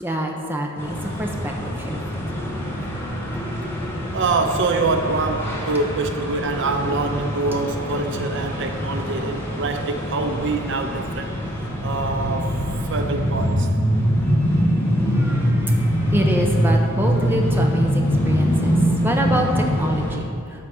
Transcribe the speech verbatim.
Yeah, exactly. It's a perspective shift. Uh, so you are drawn to history and I'm learning towards culture and technology. Interesting how we have different uh, focal points. It is, but both lead to amazing experiences. What about technology?